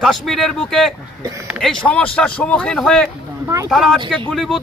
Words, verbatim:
কাশ্মীরের বুকে এই সমস্যার সম্মুখীন হয়ে তারা আজকে গুলিবিদ্ধ